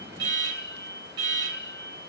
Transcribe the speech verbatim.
(no speech)